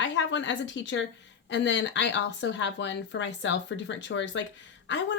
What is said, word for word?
I have one as a teacher, and then I also have one for myself for different chores. Like, I want